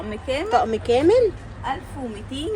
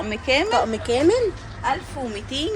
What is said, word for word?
طقم كامل طقم كامل ألف ومئتين